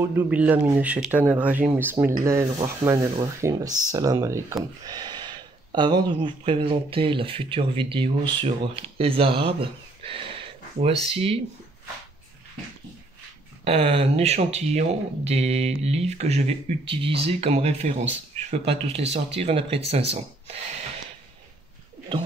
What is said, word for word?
أعوذ بالله من الشيطان الرجيم. Bismillahirrahmanirrahim. Assalamu alaikum. Avant de vous présenter la future vidéo sur les Arabes, voici un échantillon des livres que je vais utiliser comme référence. Je ne peux pas tous les sortir, il y en a près de cinq cents. Donc